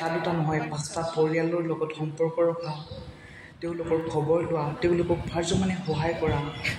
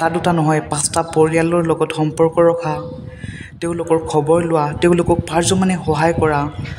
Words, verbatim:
এটা দুটা নহয় পাঁচটা পৰিয়ালৰ লগত সম্পৰ্ক ৰখা তেওঁলোকৰ খবৰ লোৱা তেওঁলোকক পাৰ্যমানে সহায় কৰা